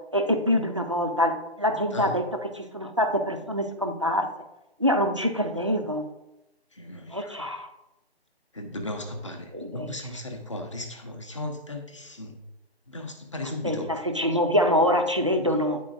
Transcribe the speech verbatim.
E, e più di una volta la gente ha detto che ci sono state persone scomparse. Io non ci credevo. Invece... E dobbiamo scappare. Non possiamo stare qua. Rischiamo, rischiamo tantissimo. Dobbiamo scappare subito. Aspetta, se ci muoviamo ora ci vedono.